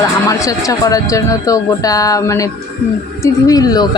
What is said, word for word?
আমার চর্চা করার জন্য তো গোটা মানে পৃথিবীর লোক